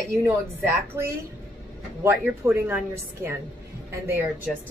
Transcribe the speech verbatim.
You know exactly what you're putting on your skin, and they are just